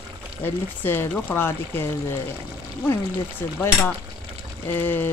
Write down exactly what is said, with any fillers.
اللفت الاخرى ديك المهم اللفت البيضاء